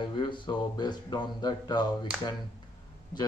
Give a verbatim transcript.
view. So based on that uh, we can